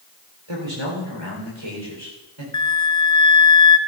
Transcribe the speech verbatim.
There was no one around the cages, and